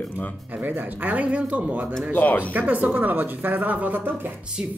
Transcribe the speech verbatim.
Né? É verdade. Aí ela inventou moda, né, gente? Lógico. Porque a pessoa, quando ela volta de férias, ela volta tão criativa,